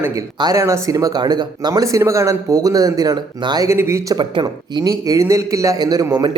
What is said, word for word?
ണെങ്കിൽ ആരാണ് ആ സിനിമ കാണുക? നമ്മൾ സിനിമ കാണാൻ പോകുന്നത് എന്തിനാണ്? നായകന് വീഴ്ച പറ്റണം, ഇനി എഴുന്നേൽക്കില്ല എന്നൊരു മൊമെന്റ്